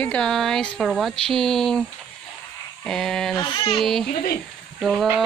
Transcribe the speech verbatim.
you guys for watching and see the